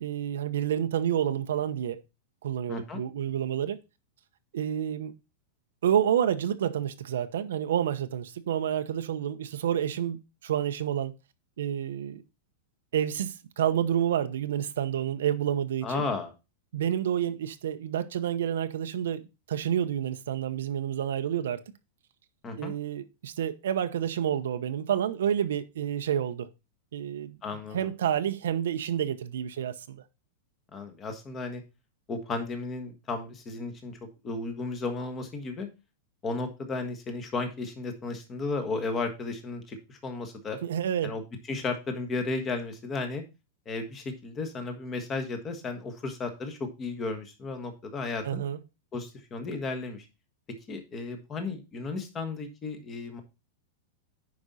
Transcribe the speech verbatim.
eee, hani, birilerini tanıyor olalım falan diye Hı kullanıyorduk hı. bu uygulamaları. Emm, o o aracılıkla tanıştık zaten. Hani, o amaçla tanıştık. Normal arkadaş olalım, işte, sonra eşim, şu an eşim olan, eee, evsiz kalma durumu vardı Yunanistan'da onun, ev bulamadığı için. A! Benim de o ye işte, Datça'dan gelen arkadaşım da taşınıyordu Yunanistan'dan, bizim yanımızdan ayrılıyordu artık. Hı hı. Eee, işte, ev arkadaşım oldu o benim falan. Öyle bir, eee, şey oldu. Eee, hem Anladım. talih hem de işin de getirdiği bir şey aslında. Anladım. Ya, aslında, hani, bu pandeminin tam sizin için çok, ııı, uygun bir zaman olması gibi o noktada, hani, senin şu anki eşinle tanıştığında da o ev arkadaşının çıkmış olması da, yani, Evet. o bütün şartların bir araya gelmesi de, hani, eee, bir şekilde sana bir mesaj ya da sen o fırsatları çok iyi görmüşsün ve o noktada Hı hayatın hı. pozitif yönde ilerlemiş. Peki, eee, bu, hani, Yunanistan'daki, eee